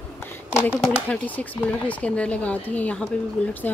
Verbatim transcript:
ये देखिए पूरी थर्टी सिक्स बुलेट इसके अंदर लगा दी हैं। यहाँ पे भी बुलेट्स हैं।